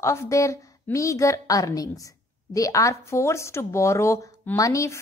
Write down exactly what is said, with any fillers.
of their meager earnings. They are forced to borrow money